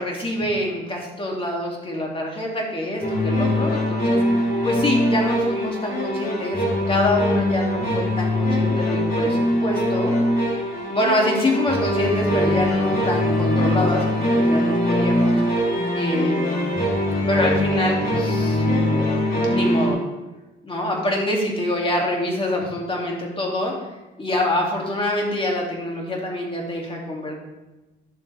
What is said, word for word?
recibe en casi todos lados que la tarjeta, que esto, que lo otro. Entonces, pues sí, ya no fuimos tan conscientes, cada uno ya no fue tan consciente del presupuesto. Bueno, así sí fuimos conscientes, pero ya no tan controladas, porque ya no podíamos. Eh, pero al final, pues, ni modo, ¿no? Aprendes y te digo, ya revisas absolutamente todo y a- afortunadamente ya la tecnología también ya te deja convertir